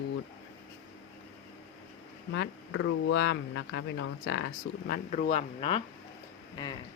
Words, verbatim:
สูตรมัดรวมนะคะพี่น้องจ้าสูตรมัดรวมเนาะอ่า